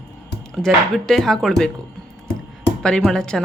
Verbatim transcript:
ಜಜ್ಬಿಟ್ಟೆ ಹಾಕ್ಕೊಳ್ಬೇಕು, ಪರಿಮಳ ಚೆನ್ನಾಗಿ